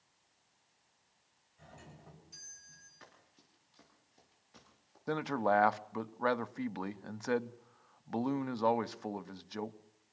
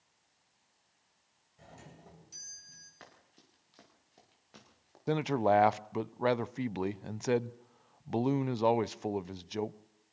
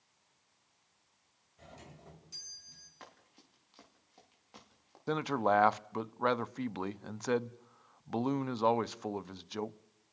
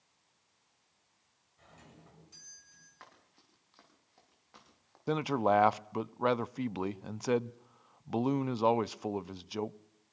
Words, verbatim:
Senator laughed, but rather feebly, and said, "Balloon is always full of his joke.